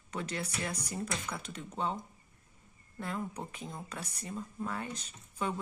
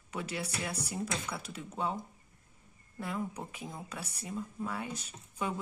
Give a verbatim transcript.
Podia ser assim, para ficar tudo igual, né? Um pouquinho para cima, mas foi o